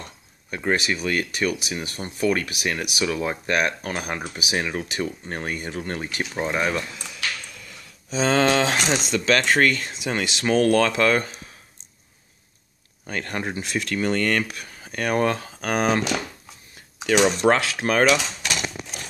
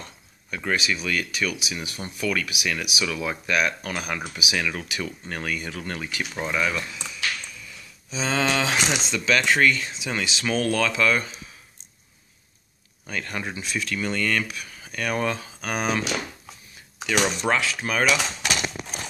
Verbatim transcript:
aggressively it tilts. In this from forty percent, it's sort of like that. On one hundred percent, it'll tilt nearly, it'll nearly tip right over. Uh, that's the battery. It's only a small LiPo, eight hundred fifty milliamp hour. Um, they're a brushed motor.